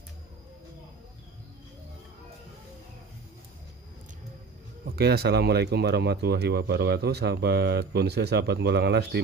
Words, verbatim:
Oke, assalamualaikum warahmatullahi wabarakatuh, sahabat bonsai, sahabat bolang alas di